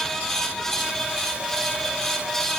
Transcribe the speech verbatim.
(no speech)